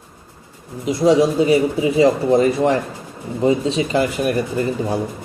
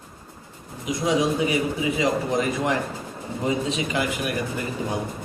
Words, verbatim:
দোসরা জুন থেকে একত্রিশে অক্টোবর এই সময় বৈদেশিক কানেকশনের ক্ষেত্রে কিন্তু ভালো।